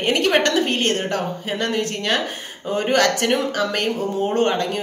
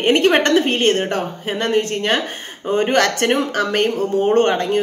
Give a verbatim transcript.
എനിക്ക് പെട്ടെന്ന് ഫീൽ ചെയ്തു കേട്ടോ. എന്നാന്ന് ചോദിച്ചു കഴിഞ്ഞാൽ ഒരു അച്ഛനും അമ്മയും മോളും അടങ്ങി